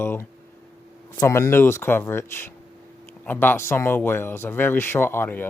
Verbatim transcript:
from a news coverage about Summer Wells, a very short audio.